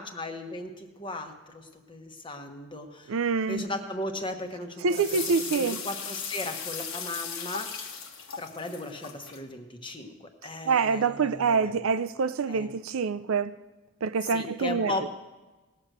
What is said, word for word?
c'ha il ventiquattro, sto pensando. Penso ad alta voce, eh, perché non c'è Sì, ancora sì, sì, sì, il sì. ventiquattro sera con la mamma, però quella devo lasciare da solo il venticinque. Eh, dopo il, eh, di- è Eh, discorso il eh, venticinque, perché se anche sì, tu che è un mi... po'.